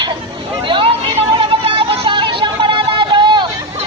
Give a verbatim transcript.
Yung hindi na muna mag-aabot sa akin siyang mananalo.